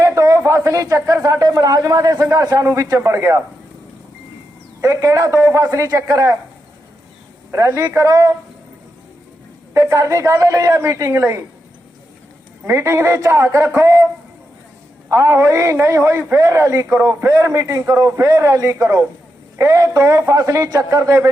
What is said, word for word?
ਇਹ ਦੋ ਫਸਲੀ ਚੱਕਰ ਸਾਡੇ ਮੁਲਾਜ਼ਮਾਂ ਦੇ ਸੰਘਰਸ਼ਾਂ ਨੂੰ ਵੀ ਚੰਬੜ ਗਿਆ। ਇਹ ਕਿਹੜਾ ਦੋ ਫਸਲੀ ਚੱਕਰ ਹੈ? ਰੈਲੀ ਕਰੋ ਤੇ ਕਰਨੀ ਕਾਹਦੇ ਲਈ ਹੈ? ਮੀਟਿੰਗ ਲਈ। ਮੀਟਿੰਗ ਦੀ ਝਾਕ ਰੱਖੋ, ਆ ਹੋਈ ਨਹੀਂ ਹੋਈ ਫੇਰ ਰੈਲੀ ਕਰੋ, ਫੇਰ ਮੀਟਿੰਗ ਕਰੋ, ਫੇਰ ਰੈਲੀ ਕਰੋ। ਇਹ ਦੋ ਫਸਲੀ ਚੱਕਰ ਦੇ ਵਿੱਚ